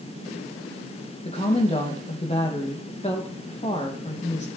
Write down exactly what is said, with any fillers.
The commandant of the battery felt far from easy.